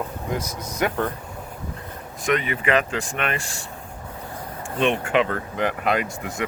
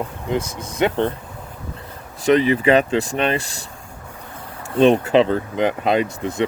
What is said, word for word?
this zipper. So you've got this nice little cover that hides the zipper.